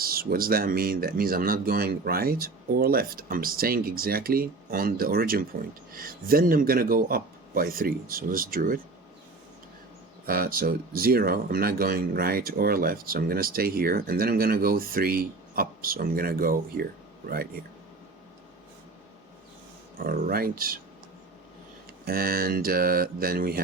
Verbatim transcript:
What does that mean? That means I'm not going right or left. I'm staying exactly on the origin point. Then I'm gonna go up by three. So let's draw it. Uh, so zero, I'm not going right or left, so I'm gonna stay here, and then I'm gonna go three up, so I'm gonna go here, right here. All right, and uh, then we have